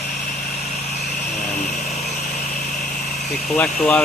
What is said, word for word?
And we collect a lot of